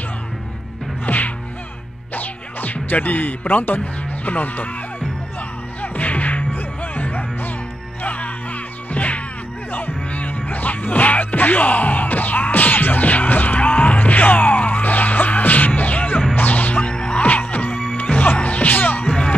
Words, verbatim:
Jadi penonton, penonton.